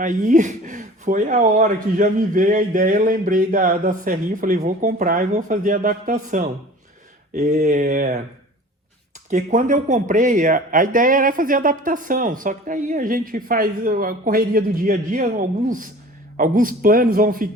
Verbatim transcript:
Aí foi a hora que já me veio a ideia, lembrei da, da serrinha, falei, vou comprar e vou fazer a adaptação. É... Porque quando eu comprei, a, a ideia era fazer a adaptação, só que daí a gente faz a correria do dia a dia, alguns, alguns planos vão ficando